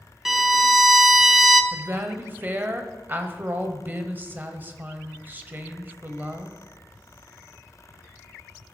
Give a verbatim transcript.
Would vanity fair, after all, been a satisfying exchange for love?